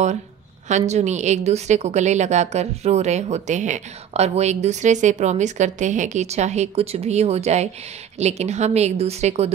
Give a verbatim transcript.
और अंजुनी एक दूसरे को गले लगाकर रो रहे होते हैं और वो एक दूसरे से प्रॉमिस करते हैं कि चाहे कुछ भी हो जाए लेकिन हम एक दूसरे को